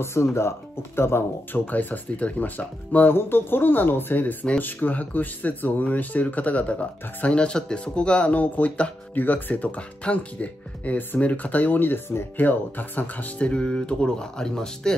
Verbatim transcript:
済んだオクタバンを紹介させていただきました。まあ本当コロナのせいですね、宿泊施設を運営している方々がたくさんいらっしゃって、そこがあのこういった留学生とか短期で、えー、住める方用にですね、部屋をたくさん貸してるところがありまして、